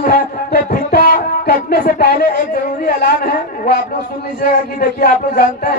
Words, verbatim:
तो फीता कटने से पहले एक जरूरी ऐलान है, वो आप लोग सुन लीजिएगा कि देखिए आप लोग जानते हैं